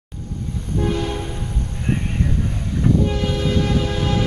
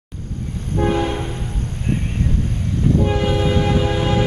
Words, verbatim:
(no speech)